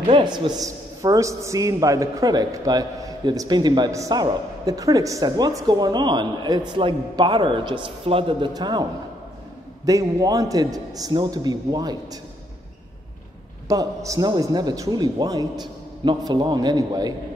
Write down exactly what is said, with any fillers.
This was first seen by the critic, by you know, this painting by Pissarro. The critics said, what's going on? It's like butter just flooded the town. They wanted snow to be white. But snow is never truly white, not for long anyway.